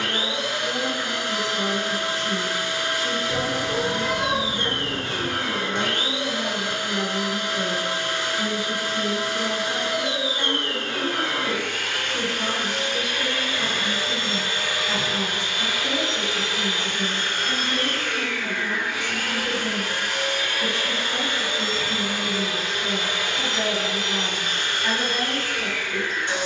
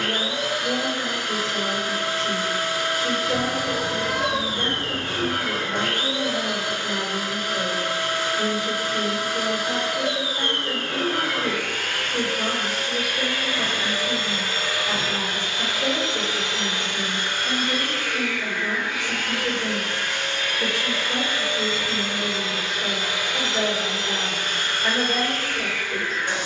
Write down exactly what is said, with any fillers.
Well, that is very true. TikTok is definitely working like never before, and it feels like a full-time companion to brunch, literally and literally. I've noticed a delicious difference in engagement across social media. It's just like a quick thirty minutes of a bed and done. I'm a very tech freak.